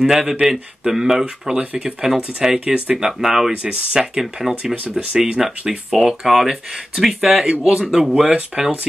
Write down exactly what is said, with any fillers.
never been the most prolific of penalty takers. I think that now is his second penalty miss of the season actually for Cardiff. To be fair, it wasn't the worst penalty